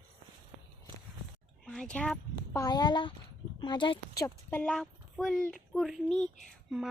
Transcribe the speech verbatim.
माझ्या पायाला माझ्या चप्पला फुल पूर्णी